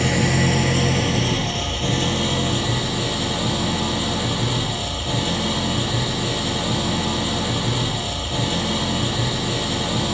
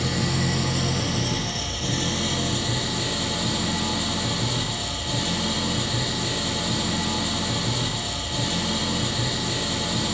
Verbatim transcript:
(no speech)